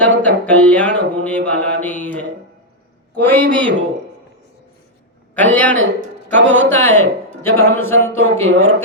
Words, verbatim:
तब तक कल्याण होने वाला नहीं है। कोई भी हो, कल्याण कब होता है? जब हम संतों के और